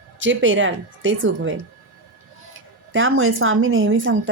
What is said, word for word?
जे पेराल तेच उगवेल. त्यामुळे स्वामी नेहमी सांगतात